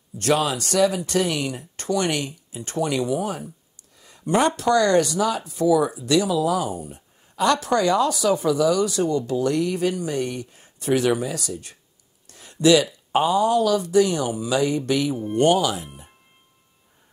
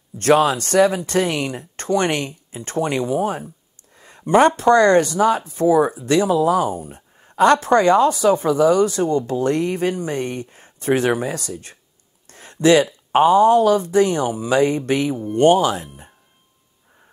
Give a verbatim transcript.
John seventeen, twenty and twenty-one. My prayer is not for them alone. I pray also for those who will believe in me through their message, that all of them may be one.